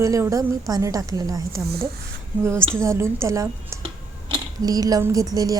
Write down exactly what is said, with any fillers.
एवढं मी पाणी टाकलेलं आहे त्यामध्ये व्यवस्थित घालून त्याला लीड लावून घेतलेली आहे।